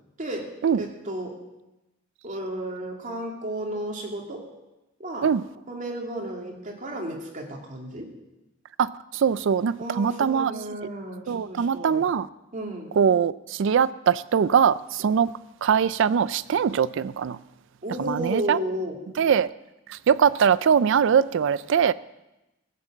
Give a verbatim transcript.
で、えうん。っと、うーん、観光の仕事は、うん。ま、メルボルン行ってから見つけた感じ？あ、そうそう、なんかたああ、またすごいましね。すそう、ごいたまたすごい。ま、うん。こう知り合った人が、その会社の支店長っていうのかな、おなんかマネージャーお。で、よかったら興味あるって言われて、